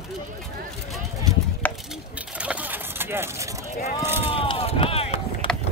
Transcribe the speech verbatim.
Yes. Yes.